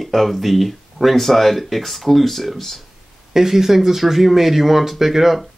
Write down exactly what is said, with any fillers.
of the Ringside exclusives. If you think this review made you want to pick it up,